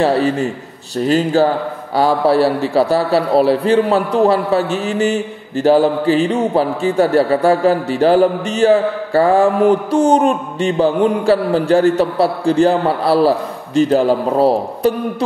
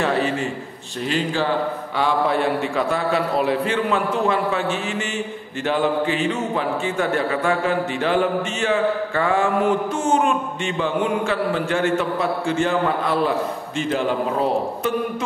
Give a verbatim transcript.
ini, sehingga apa yang dikatakan oleh firman Tuhan pagi ini di dalam kehidupan kita, dia katakan di dalam Dia kamu turut dibangunkan menjadi tempat kediaman Allah di dalam roh. Tentu